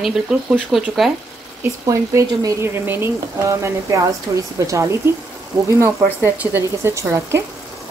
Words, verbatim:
पानी बिल्कुल खुश्क हो चुका है। इस पॉइंट पे जो मेरी रिमेनिंग मैंने प्याज थोड़ी सी बचा ली थी वो भी मैं ऊपर से अच्छे तरीके से छिड़क के